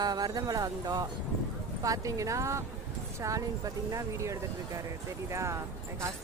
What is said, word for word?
வரதமலை வந்தோம். பார்த்தீங்கன்னா ஸ்டாலின் பார்த்தீங்கன்னா வீடியோ எடுத்துகிட்டு இருக்காரு, தெரியுதா?